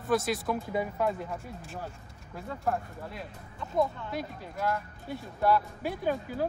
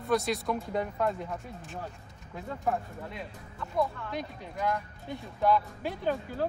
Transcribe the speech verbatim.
Vocês como que devem fazer, rapidinho, olha. Coisa fácil, galera. A porra. Tem que pegar e chutar, bem tranquilo.